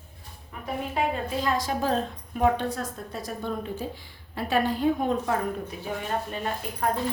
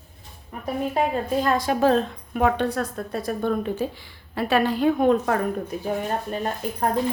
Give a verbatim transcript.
आता मी काय करते, ह्या अशा भर बॉटल्स असतात त्याच्यात भरून ठेवते आणि त्यांना हे होल पाडून ठेवते. ज्यावेळेला आपल्याला एखादी